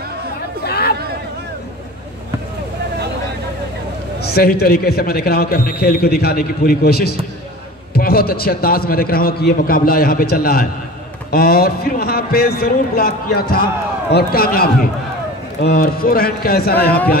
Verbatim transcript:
सही तरीके से मैं देख रहा हूँ कि अपने खेल को दिखाने की पूरी कोशिश, बहुत अच्छे अंदाज में देख रहा हूँ कि ये मुकाबला यहाँ पे चल रहा है। और फिर वहाँ पे जरूर ब्लॉक किया था और कामयाब हुई और फोर हैंड का इशारा यहाँ पे